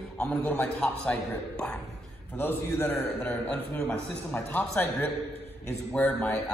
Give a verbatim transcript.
I'm gonna go to my top side grip. For those of you that are, that are unfamiliar with my system, my top side grip is where my